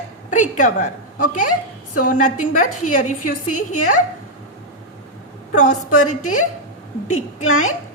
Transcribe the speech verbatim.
recover. Okay, so nothing but here if you see here prosperity, decline,